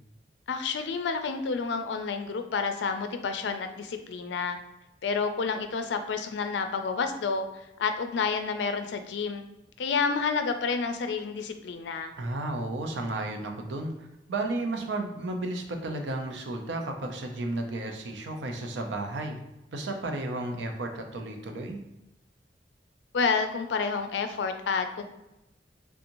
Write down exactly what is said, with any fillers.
Actually, malaking tulong ang online group para sa motibasyon at disiplina. Pero kulang ito sa personal na pagwawasdo at ugnayan na meron sa gym. Kaya mahalaga pa rin ang sariling disiplina. Ah, oo, sang-ayon ako dun. Bale, mas ma- mabilis pa talaga ang resulta kapag sa gym nag-eehersisyo kaysa sa bahay. Basta pareho ang effort at tuloy-tuloy. Well, kung parehong effort at